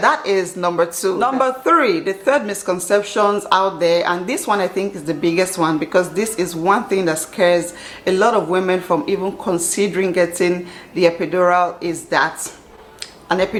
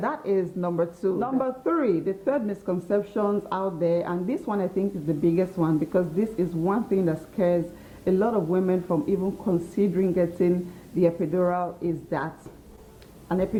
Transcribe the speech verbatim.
That is number two. Number three, the third misconceptions out there, and this one I think is the biggest one, because this is one thing that scares a lot of women from even considering getting the epidural, is that an epidural